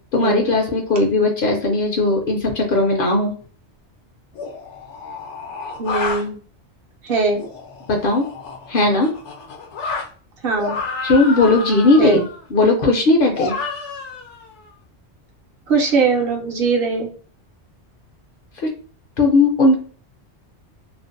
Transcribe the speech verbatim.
तुम्हारी क्लास में कोई भी बच्चा ऐसा नहीं है जो इन सब चक्करों में ना हो? हम्म, है। बताओ। है ना? हाँ। क्यों, वो लोग जी नहीं है। रहे? वो लोग खुश नहीं रहते? खुश है, वो लोग जी रहे। फिर तुम उन